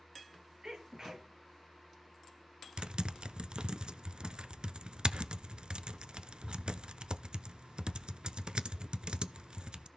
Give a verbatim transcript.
(no speech)